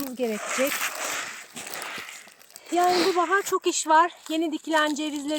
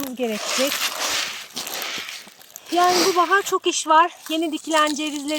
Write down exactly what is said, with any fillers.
yapmamız gerekecek. Yani bu bahar çok iş var. Yeni dikilen cevizleri